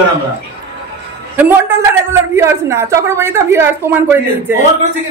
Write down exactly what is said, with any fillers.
আমরা মন্ডলদা regular viewers না, চক্রবর্তীটা viewers প্রমাণ করে দিয়েছে।